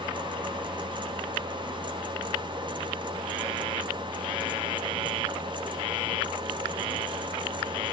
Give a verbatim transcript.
(no speech)